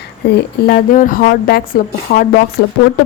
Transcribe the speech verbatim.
அது எல்லாத்தையும் ஒரு ஹாட் பேக்ஸில் ஹாட் பாக்ஸில் போட்டு